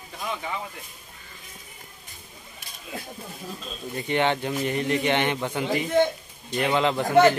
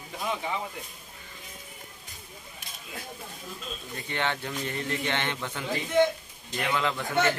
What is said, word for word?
हाँ गाँव है। तो देखिए आज हम यही लेके आए हैं बसंती, ये वाला बसंती।